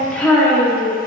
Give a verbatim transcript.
Hi